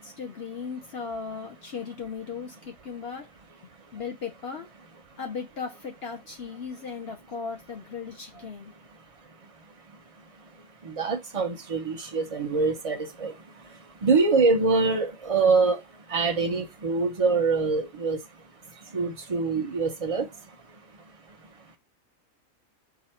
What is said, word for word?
Next, greens, uh, cherry tomatoes, cucumber, bell pepper, a bit of feta cheese, and of course the grilled chicken. That sounds delicious and very satisfying. Do you ever uh, add any fruits or uh, your s- fruits to your salads?